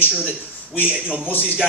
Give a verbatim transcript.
sure that we, you know, most of these guys